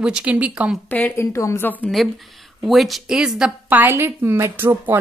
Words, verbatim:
which can be compared in terms of N I B, which is the pilot metropolitan